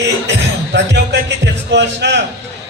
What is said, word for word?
ప్రతి ఒక్కరికి తెలుసుకోవాల్సిన